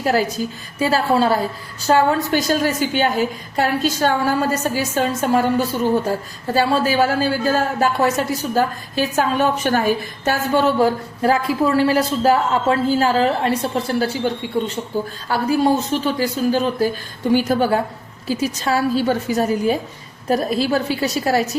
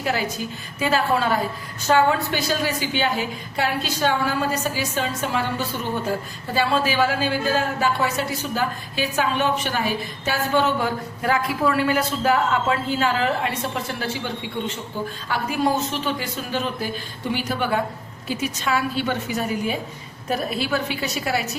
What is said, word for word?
करायची ते दाखवणार आहे। श्रावण स्पेशल रेसिपी आहे, कारण की श्रावणामध्ये सगळे सण समारंभ सुरू होतात, तर त्यामुळे देवाला नैवेद्य दाखवायसाठी सुद्धा हे चांगलं ऑप्शन आहे। त्याचबरोबर राखी पौर्णिमेला सुद्धा आपण ही नारळ आणि सफरचंदाची बर्फी करू शकतो। अगदी मौसूत होते, सुंदर होते। तुम्ही इथं बघा किती छान ही बर्फी झालेली आहे। तर ही बर्फी कशी करायची